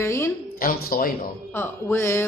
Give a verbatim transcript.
التطوعيين التطوعيين اه اه